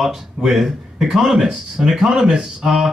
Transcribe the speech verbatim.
with economists, and economists are